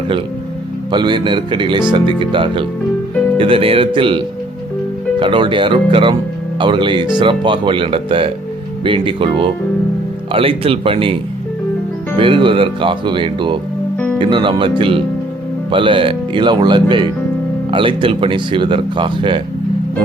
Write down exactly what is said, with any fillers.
பல்வேறு நெருக்கடிகளை சந்திக்கின்றார்கள். இந்த நேரத்தில் கடவுளுடைய அருட்கரம் அவர்களை சிறப்பாக வழிநடத்த வேண்டிக் கொள்வோம். அழைத்தல் பணி பெருகுவதற்காக வேண்டுவோம். இன்னும் நம்மத்தில் பல இள உள்ளங்கள் அழைத்தல் பணி செய்வதற்காக